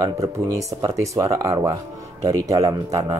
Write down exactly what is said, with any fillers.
berbunyi seperti suara arwah dari dalam tanah.